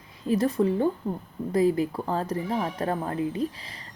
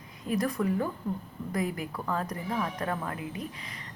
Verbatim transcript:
ಇದು ಫುಲ್ಲು ಬೇಯಬೇಕು. ಆದ್ದರಿಂದ ಆ ಥರ ಮಾಡಿಡಿ.